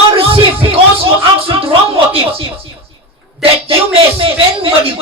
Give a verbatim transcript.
not receive because you ask with wrong motives, that you may spend money